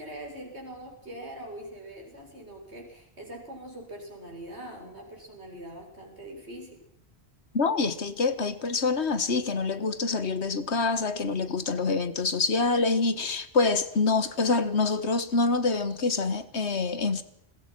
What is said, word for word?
quiere decir que no nos quiera o viceversa, sino que esa es como su personalidad, una personalidad bastante difícil. No, y es que hay, que hay personas así que no les gusta salir de su casa, que no les gustan los eventos sociales y pues nos, o sea, nosotros no nos debemos quizás eh,